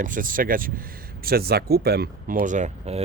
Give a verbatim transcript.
przestrzegać przed zakupem może